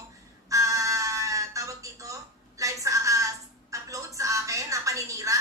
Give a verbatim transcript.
uh, tawag dito, live sa uh, upload sa akin na paninira.